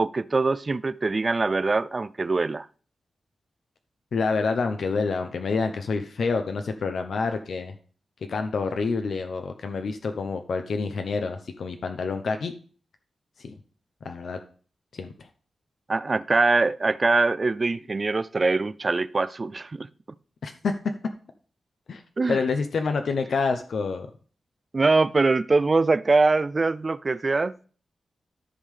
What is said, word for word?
O que todos siempre te digan la verdad aunque duela. La verdad, aunque duela, aunque me digan que soy feo, que no sé programar, que, que canto horrible o que me he visto como cualquier ingeniero, así con mi pantalón caqui. Sí, la verdad, siempre. A- acá, acá es de ingenieros traer un chaleco azul. Pero el de sistema no tiene casco. No, pero de todos modos acá, seas lo que seas,